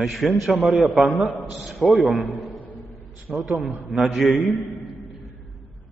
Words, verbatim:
Najświętsza Maria Panna swoją cnotą nadziei